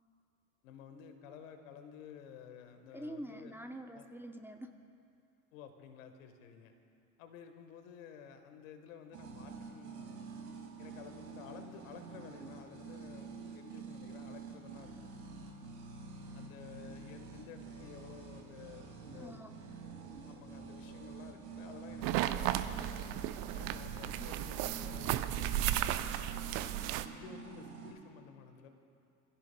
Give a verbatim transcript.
நம்ம வந்து கலவை கலந்து அந்த தெரியுங்க. வந்து நானே ஒரு அ சிவில் இன்ஜினியர் தான். ஓ! அப்படிங்களா? சரி, சரிங்க. அப்படி இருக்கும்போது அந்த இதில வந்து நான் மார்க்கெட்டிங் எனக்கு அத பத்தி இந்த அளந்து அளக்குற வேலைகள்லாம் அது வந்து தெரிஞ்சிருக்கும்னு நெனைக்கிறேன். அளக்குறதெல்லாம் இருக்கும். அந்த எந் எந்த இடத்துக்கு எவ்வளோ அது இந்த ஆமா. ஆமாங்க. அந்த விஷயங்கள்லாம் இருக்குல்ல. அதெல்லாம் எனக்கு அ படிக்கும்போது தெரியும். இது வந்து இந்த சிவில் சம்மந்தமானதுல